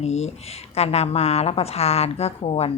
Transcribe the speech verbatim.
นี้การนำมารับประทานก็ควร